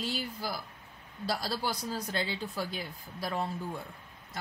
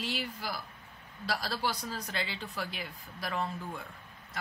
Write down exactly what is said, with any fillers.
believe uh, the other person is ready to forgive the wrongdoer.